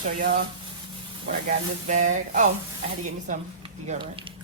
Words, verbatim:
Show y'all what I got in this bag. Oh, I had to get me some deodorant.